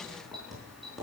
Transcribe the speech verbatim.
(no speech)